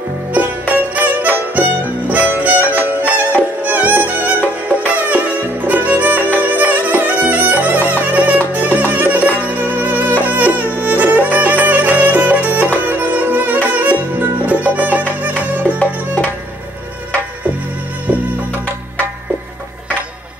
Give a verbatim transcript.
(no speech)